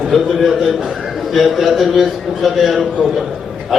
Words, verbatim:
त्या दरवेळेस कुठला काही आरोप नव्हता.